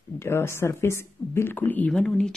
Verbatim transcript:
surface बिल्कुल even होनी